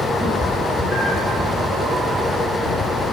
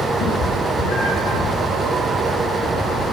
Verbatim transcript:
(no speech)